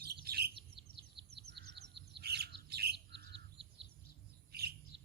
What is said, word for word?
(no speech)